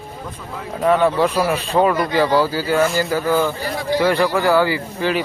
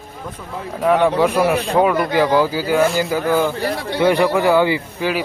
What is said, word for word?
ના ના બસો ને સોળ રૂપિયા ભાવ થયો છે. આની અંદર તો જોઈ શકો છો આવી પેઢી